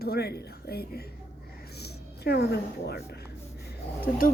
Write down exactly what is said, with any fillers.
ধরে নিলাম, এই যে আমাদের বর্ডার। কিন্তু